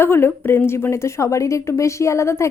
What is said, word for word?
হলেও প্রেম জীবনে তো সবারই একটু বেশি আলাদা থাকে।